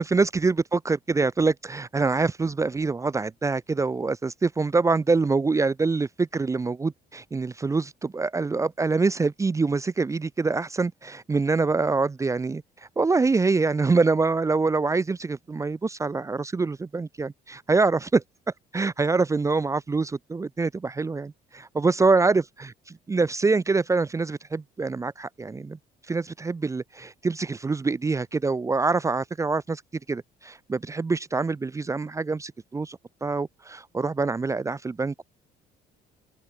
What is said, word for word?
في ناس كتير بتفكّر كده، يعني تقول لك أنا معايا فلوس بقى في إيدي واقعد أعدّها كده وأستنسفهم، طبعًا ده اللي موجود يعني ده اللي الفكر اللي موجود إن الفلوس تبقى ال أبقى لامسها بإيدي وماسكها بإيدي كده أحسن من إن أنا بقى أقعد يعني والله هي، هي يعني ما أنا ما لو لو عايز يمسك الف ما يبُص على رصيده اللي في البنك يعني، هيعرف هيعرف إن هو معاه فلوس والد والدنيا تبقى حلوة يعني. هو بُص هو أنا عارف ف نفسيًا كده فعلًا في ناس بتحب أنا معاك حق يعني إن في ناس بتحب ال تمسك الفلوس بإيديها كده، وأعرف على فكرة وأعرف ناس كتير كده، ما بتحبش تتعامل بالفيزا، أهم حاجة أمسك الفلوس وأحطها و وأروح بقى أنا أعملها إيداع في البنك